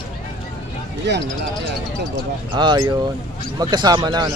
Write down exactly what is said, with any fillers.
Yan, lalaki yan. Ito, baba. Ah, yun. Magkasama na, no?